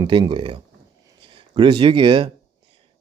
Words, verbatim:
된 거예요. 그래서 여기에